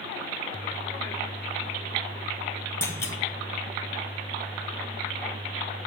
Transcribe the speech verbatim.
(no speech)